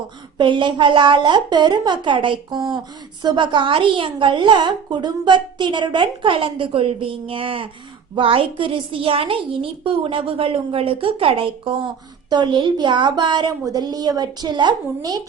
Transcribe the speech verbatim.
பிள்ளைகளால பெருமை கிடைக்கும். சுபகாரியங்கள்ல குடும்பத்தினருடன் கலந்து கொள்வீங்க. வாய்க்கு ருசியான இனிப்பு உணவுகள் உங்களுக்கு கிடைக்கும். தொழில், வியாபாரம் முதலியவற்றில் முன்னேற்ற